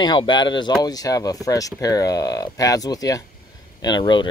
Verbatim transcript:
How bad it is, always have a fresh pair of pads with you and a rotor.